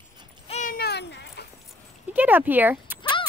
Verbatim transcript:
And on that. You get up here.